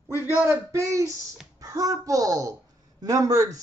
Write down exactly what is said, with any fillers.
We've got a base purple numbered